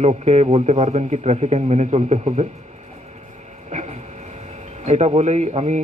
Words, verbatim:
লোককে বলতে পারবেন কি ট্রাফিক আইন মেনে চলতে হবে। এটা বলেই আমি